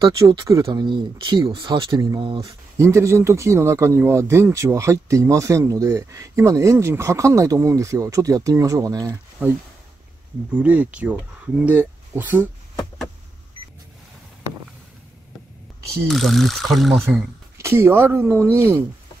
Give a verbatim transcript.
形を作るためにキーを挿してみます。インテリジェントキーの中には電池は入っていませんので、今ね、エンジンかかんないと思うんですよ。ちょっとやってみましょうかね。はい。ブレーキを踏んで押す。キーが見つかりません。キーあるのに、